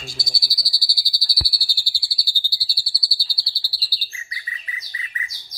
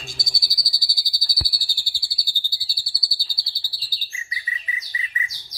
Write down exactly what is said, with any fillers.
(no speech)